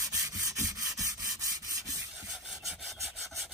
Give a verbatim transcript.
(no speech)